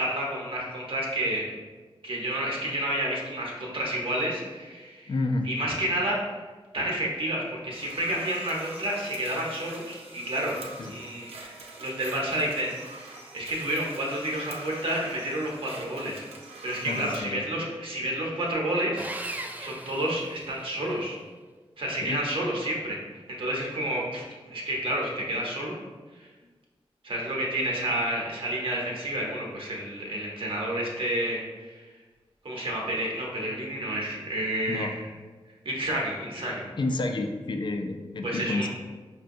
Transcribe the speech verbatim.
con unas contras que, que yo, es que yo no había visto unas contras iguales mm. y más que nada tan efectivas, porque siempre que hacían una contra se quedaban solos y claro, mm. los del Barça dicen es que tuvieron cuatro tiros a puerta y metieron los cuatro goles, pero es que claro, si ves los, si ves los cuatro goles son todos, están solos, o sea se quedan solos siempre, entonces es como, es que claro, si te quedas solo, o sea, es lo que tiene esa, esa línea defensiva. Y bueno, pues el, el entrenador este, ¿cómo se llama? Pele, no, Pellegrini no es. Eh, no. Inzaghi, Inzaghi. Inzaghi. Eh, pues es un,